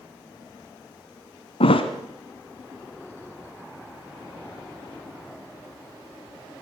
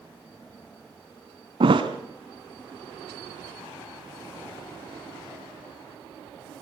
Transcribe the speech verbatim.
(no speech)